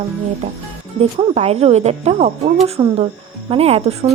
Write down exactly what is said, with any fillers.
আমি এটা দেখুন বাইরের ওয়েদারটা অপূর্ব সুন্দর, মানে এত সুন্দর